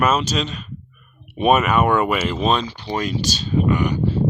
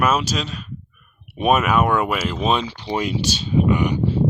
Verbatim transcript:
mountain, one hour away, one point